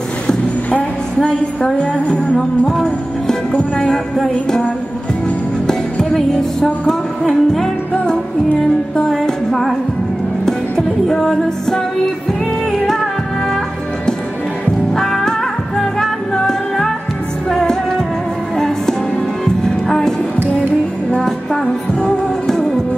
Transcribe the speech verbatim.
Es la historia de un amor como una y otra igual, que me hizo comprender todo bien, todo el mal, que le dio luz a mi vida, apagando la esperanza. Ay, qué vida tan oscura.